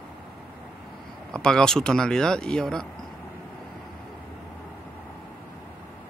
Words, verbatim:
Ha apagado su tonalidad y ahora